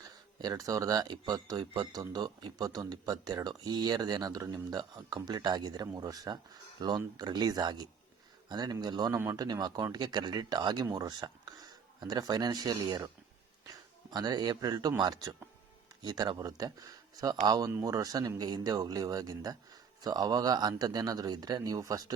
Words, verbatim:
ಎರಡು ಸಾವಿರದ ಇಪ್ಪತ್ತು ಇಪ್ಪತ್ತೊಂದು ಇಪ್ಪತ್ತೊಂದು ಇಪ್ಪತ್ತೆರಡು ಈ ಇಯರ್ದು ಏನಾದರೂ ನಿಮ್ಮದು ಕಂಪ್ಲೀಟ್ ಆಗಿದ್ದರೆ ಮೂರು ವರ್ಷ ಲೋನ್ ರಿಲೀಸ್ ಆಗಿ, ಅಂದರೆ ನಿಮಗೆ ಲೋನ್ ಅಮೌಂಟು ನಿಮ್ಮ ಅಕೌಂಟ್ಗೆ ಕ್ರೆಡಿಟ್ ಆಗಿ ಮೂರು ವರ್ಷ, ಅಂದರೆ ಫೈನಾನ್ಷಿಯಲ್ ಇಯರು ಅಂದರೆ ಏಪ್ರಿಲ್ ಟು ಮಾರ್ಚು ಈ ಥರ ಬರುತ್ತೆ. ಸೊ ಆ ಒಂದು ಮೂರು ವರ್ಷ ನಿಮಗೆ ಹಿಂದೆ ಹೋಗಲಿ ಇವಾಗಿಂದ. ಸೊ ಆವಾಗ ಅಂಥದ್ದೇನಾದರೂ ಇದ್ದರೆ ನೀವು ಫಸ್ಟು